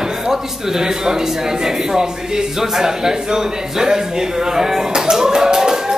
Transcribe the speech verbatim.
forty students participated from Zone Selatan, Zone Timur, and Zone